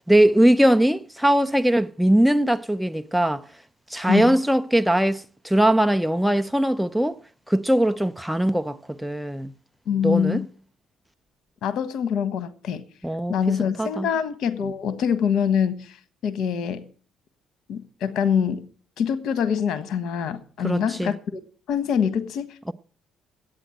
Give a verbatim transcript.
내 의견이 사후세계를 믿는다 쪽이니까 음. 자연스럽게 나의 드라마나 영화의 선호도도 그쪽으로 좀 가는 것 같거든. 너는? 음. 나도 좀 그런 것 같아. 어, 나는 그 비슷하다. 쌤과 함께도 어떻게 보면은 되게 약간 기독교적이진 않잖아. 아닌가? 그렇지. 그러니까 그 컨셉이 그치? 어,